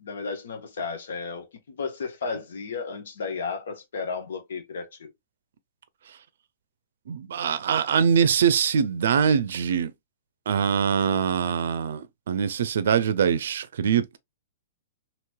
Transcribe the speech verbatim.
na verdade, não é você acha, é o que, que você fazia antes da I A para superar um bloqueio criativo? A, a necessidade, a, a necessidade da escrita